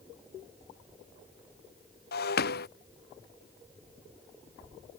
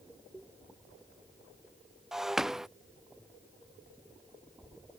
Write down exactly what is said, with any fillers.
(no speech)